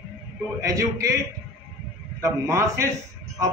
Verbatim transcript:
to educate the masses